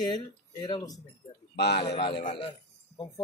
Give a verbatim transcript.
cien era los cementerios. Vale, vale, vale. vale.